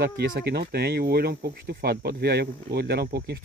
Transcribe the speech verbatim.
Aqui, essa aqui não tem e o olho é um pouco estufado. Pode ver aí, o olho dela é um pouquinho estufado.